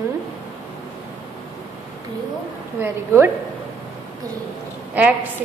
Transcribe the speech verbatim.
Blue. Very good. Green. X.